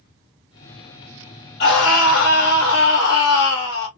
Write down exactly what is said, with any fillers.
Ah!